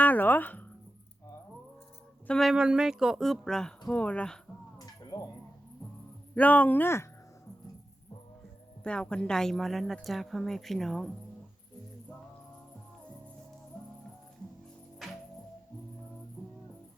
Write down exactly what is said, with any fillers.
เหรอทำไมมันไม่โกอึบล่ะโหล่ะลองนะไปเอากันไดมาแล้วนะจ๊ะพ่อแม่พี่น้อง